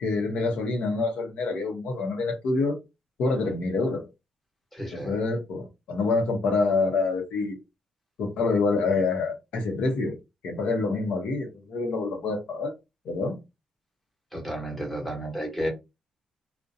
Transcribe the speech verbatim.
que vende gasolina en una gasolinera, que es un mozo, no tiene estudio, cobra tres mil euros. Sí, sí. Entonces, pues, pues no pueden comparar a decir, pues claro, igual a, a ese precio, que pagues lo mismo aquí, entonces lo, lo puedes pagar, ¿verdad? Totalmente, totalmente. Hay que,